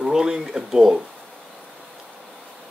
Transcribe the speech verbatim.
rolling a ball.